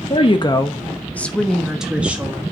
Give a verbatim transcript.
There you go. Swinging her to his shoulder.